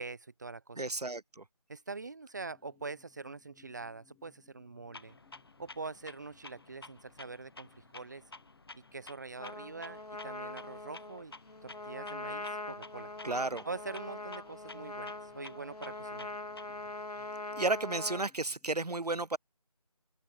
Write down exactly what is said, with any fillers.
queso y toda la cosa. Exacto. Está bien, o sea, o puedes hacer unas enchiladas, o puedes hacer un mole, o puedo hacer unos chilaquiles en salsa verde con frijoles y queso rallado arriba, y también arroz rojo y tortillas de maíz y Coca-Cola. Claro. Puedo hacer un montón de cosas muy buenas. Soy bueno para cocinar. Y ahora que mencionas que s que eres muy bueno pa